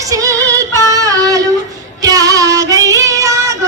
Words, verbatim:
శిల్పాలు త్యాగయ్య